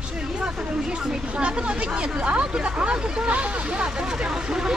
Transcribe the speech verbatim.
Dacă nu, a venit. A, tu, a, tu, a, tu, a,